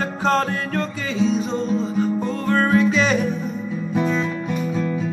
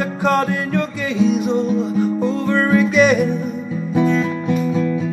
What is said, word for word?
Caught in your gaze all over again.